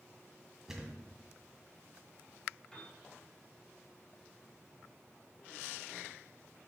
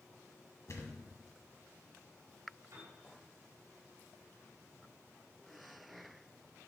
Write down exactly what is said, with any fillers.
(no speech)